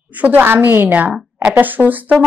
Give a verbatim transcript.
শুধু আমিই না, একটা সুস্থ